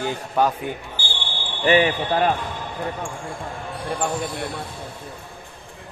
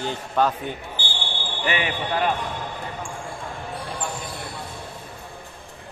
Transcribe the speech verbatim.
Έχει πάθει. Ε, Φωταρά.